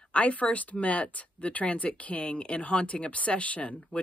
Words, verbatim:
I first met the Transit King in Haunting Obsession, which